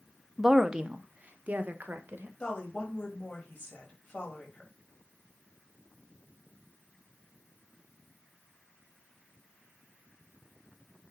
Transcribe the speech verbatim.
Borodino, the other corrected him. Dolly, one word more, he said, following her.